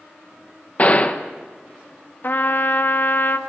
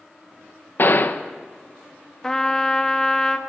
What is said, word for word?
(no speech)